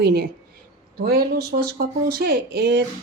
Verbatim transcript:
ધોઈને ધોયેલું સ્વચ્છ કપડું છે એ